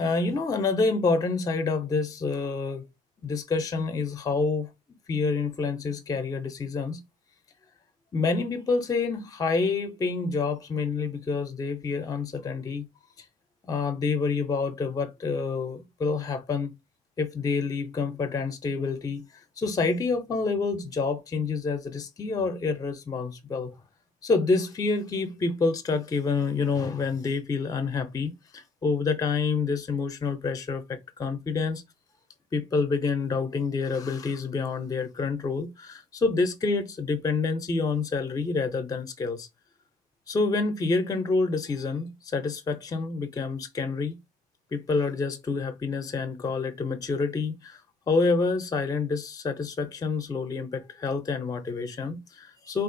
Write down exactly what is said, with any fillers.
Uh, you know, another important side of this uh, discussion is how fear influences career decisions. Many people say in high paying jobs mainly because they fear uncertainty. Uh, they worry about uh, what uh, will happen if they leave comfort and stability. Society often labels job changes as risky or irresponsible. So this fear keeps people stuck even you know when they feel unhappy. Over the time, this emotional pressure affect confidence. People begin doubting their abilities beyond their current role. So this creates dependency on salary rather than skills. So when fear control decision, satisfaction becomes secondary. People adjust to happiness and call it maturity. However, silent dissatisfaction slowly impact health and motivation. So